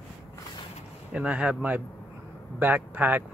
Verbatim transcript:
And I have my backpack